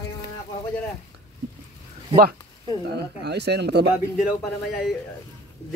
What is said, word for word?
Ako ako dyan ah. Bah! Ayos eh, mataba. Babing dilaw pa naman ay